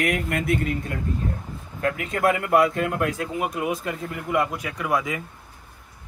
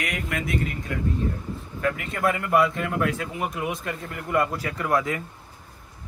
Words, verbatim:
ये mehndi green colour की है। फैब्रिक के बारे में बात करें, मैं भाई से कहूँगा क्लोज करके बिल्कुल आपको चेक करवा दें।